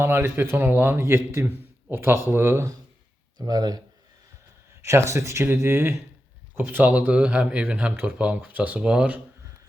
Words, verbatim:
Monoliz beton olan yeddi otaqlı, deməli, şəxsi tikilidir, kupçalıdır. Həm evin, həm torpağın kupçası var.